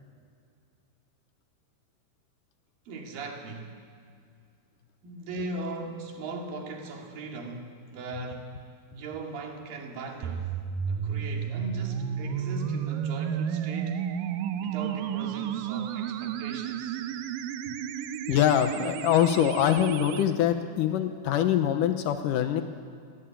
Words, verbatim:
Exactly. They are small pockets of freedom where your mind can wander, uh, create, and just exist in a joyful state without the presence of expectations. Yeah, also I have noticed that even tiny moments of learning